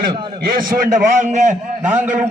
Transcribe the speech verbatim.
இயேசுவின் வாங்க நாங்கள்